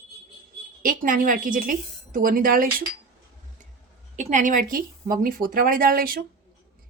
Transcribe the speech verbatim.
એક નાની વાટકી જેટલી તુવરની દાળ લઈશું, એક નાની વાટકી મગની ફોતરાવાળી દાળ લઈશું,